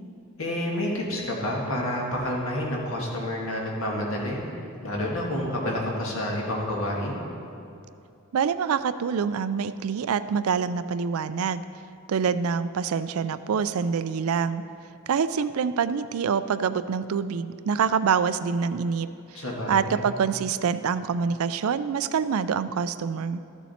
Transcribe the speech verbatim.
Eh, may tips ka ba para pakalmahin ang customer na nagmamadali? Lalo na kung abala ka pa sa ibang gawain? Bale makakatulong ang maikli at magalang na paliwanag, tulad ng pasensya na po, sandali lang. Kahit simpleng pagngiti o pag-abot ng tubig, nakakabawas din ng inip. At Sabagay. kapag consistent ang komunikasyon, mas kalmado ang customer.